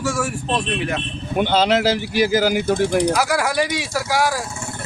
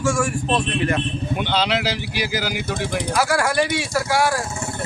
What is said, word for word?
ਕੋਈ ਰਿਸਪੌਂਸ ਨਹੀਂ ਮਿਲਿਆ। ਹੁਣ ਆਉਣ ਵਾਲੇ ਟਾਈਮ 'ਚ ਕੀ ਅੱਗੇ ਰਣਨੀਤੀ ਤੁਹਾਡੀ ਪਈ ਹੈ? ਅਗਰ ਹਲੇ ਵੀ ਸਰਕਾਰ